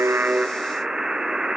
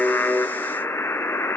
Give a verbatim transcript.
(no speech)